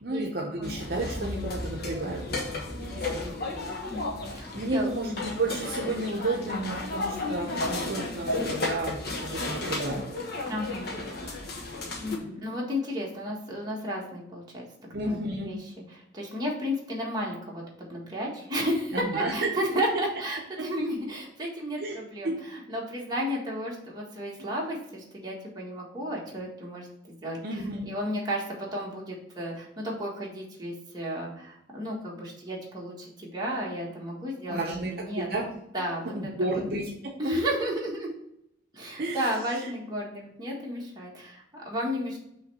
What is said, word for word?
Ну или как бы не считают, что они правда напрягают. Мне, может быть, больше сегодня удобно, потому что ну вот интересно, у нас, у нас разные получается тогда mm-hmm. вещи. То есть мне, в принципе, нормально кого-то поднапрячь. С этим нет проблем. Но признание того, что вот своей слабости, что я типа не могу, а человек не может это сделать. И он, мне кажется, потом будет, ну, такой ходить весь, ну, как бы, что я типа лучше тебя, а я это могу сделать. Важный такой, да? Да, вот это. Гордый. Да, важный, гордый. Мне это мешает. Вам не мешает?